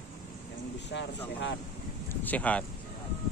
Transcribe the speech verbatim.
Yang besar sehat. Sehat.